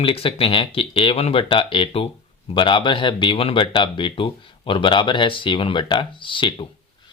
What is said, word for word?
हम लिख सकते हैं कि ए वन बट्टा ए टू बराबर है बी वन बट्टा बी टू और बराबर है सी वन बट्टा सी टू।